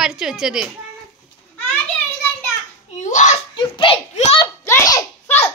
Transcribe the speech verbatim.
പഠിച്ചു വെച്ചത്?